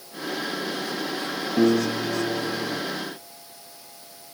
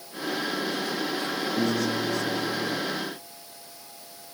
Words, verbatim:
(no speech)